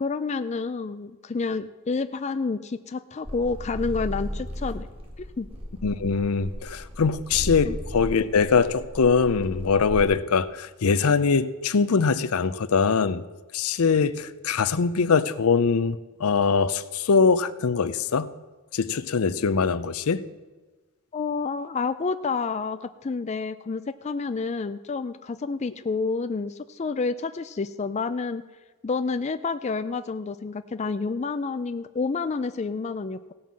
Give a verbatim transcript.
그러면은 그냥 일반 기차 타고 가는 걸 난 추천해. 음, 그럼 혹시 거기 내가 조금 뭐라고 해야 될까? 예산이 충분하지가 않거든. 혹시 가성비가 좋은 어, 숙소 같은 거 있어? 혹시 추천해 줄 만한 곳이? 어, 아고다 같은데 검색하면은 좀 가성비 좋은 숙소를 찾을 수 있어. 나는, 너는 일 박에 얼마 정도 생각해? 난 육만 원인가, 오만 원에서 육만 원이었거든.